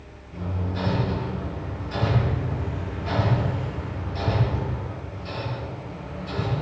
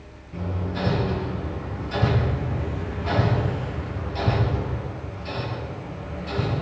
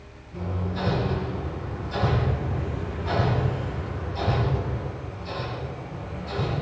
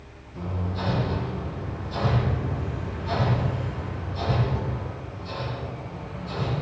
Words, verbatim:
(no speech)